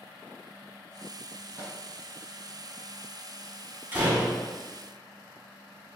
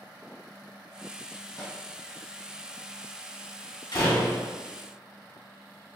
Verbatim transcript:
(no speech)